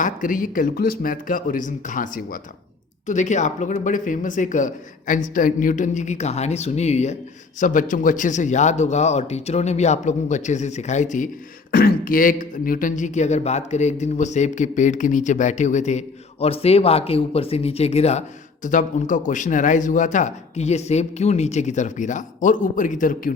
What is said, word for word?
बात करें ये कैलकुलस मैथ का ओरिजिन कहाँ से हुआ था, तो देखिए आप लोगों ने बड़े फेमस एक आइंस्टाइन न्यूटन जी की कहानी सुनी हुई है, सब बच्चों को अच्छे से याद होगा और टीचरों ने भी आप लोगों को अच्छे से सिखाई थी कि एक न्यूटन जी की अगर बात करें, एक दिन वो सेब के पेड़ के नीचे बैठे हुए थे और सेब आके ऊपर से नीचे गिरा, तो तब उनका क्वेश्चन अराइज हुआ था कि ये सेब क्यों नीचे की तरफ गिरा और ऊपर की तरफ क्यों